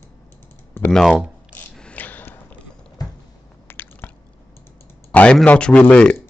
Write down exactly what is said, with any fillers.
But no. I'm not really